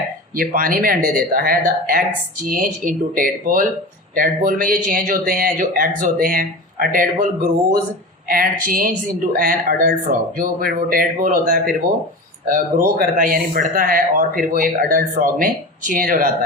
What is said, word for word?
ये पानी में अंडे देता है। The eggs change into tadpole, tadpole में ये चेंज होते हैं जो एग्स होते हैं। अ tadpole grows and change into an adult frog, जो फिर वो टेडपोल होता है फिर वो ग्रो करता है यानी बढ़ता है और फिर वो एक अडल्ट फ्रॉग में चेंज हो जाता है।